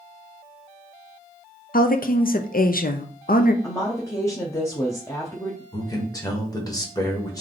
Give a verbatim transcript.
How the kings of Asia honored. A modification of this was afterward. Who can tell the despair which